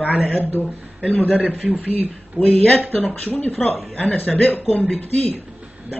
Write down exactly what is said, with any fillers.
على قده المدرب فيه وفيه، وإياك تناقشوني في رأيي، أنا سابقكم بكتير.